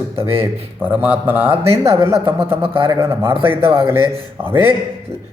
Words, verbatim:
ಪರಮಾತ್ಮನ ಆಜ್ಞೆಯಿಂದ ಅವೆಲ್ಲ ತಮ್ಮ ತಮ್ಮ ಕಾರ್ಯಗಳನ್ನು ಮಾಡ್ತಾ ಇದ್ದವಾಗಲೇ ಅವೇ